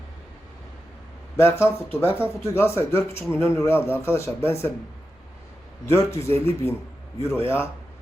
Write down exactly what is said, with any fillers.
Berkan Kutlu. Berkan Kutlu'yu Galatasaray dört buçuk milyon euroya aldı arkadaşlar. Ben size dört yüz elli bin euroya